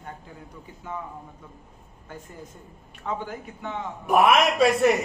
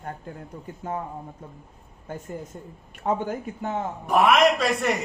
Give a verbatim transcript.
Actor हैं तो कितना मतलब पैसे ऐसे आप बताइए कितना? भाई पैसे